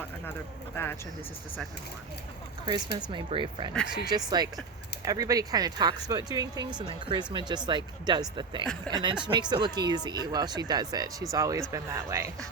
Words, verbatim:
Another batch, and this is the second one. Charisma's my boyfriend. She just like, everybody kind of talks about doing things, and then Charisma just like does the thing, and then she makes it look easy while she does it. She's always been that way.